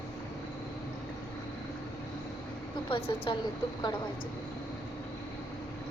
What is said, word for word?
तुपाचं चाललंय, तूप काढवायचं.